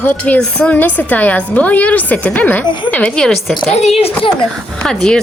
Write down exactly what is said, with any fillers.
Hot Wheels'ın ne seti Ayaz bu? Yarış seti değil mi? Evet, yarış seti. Hadi yırtalım. Hadi yırtalım.